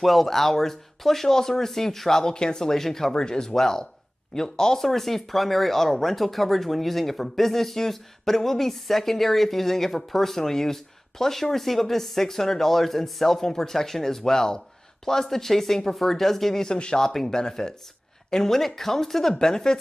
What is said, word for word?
twelve hours, plus you'll also receive travel cancellation coverage as well. You'll also receive primary auto rental coverage when using it for business use, but it will be secondary if using it for personal use, plus you'll receive up to six hundred dollars in cell phone protection as well. Plus the Chase Ink Preferred does give you some shopping benefits. And when it comes to the benefits,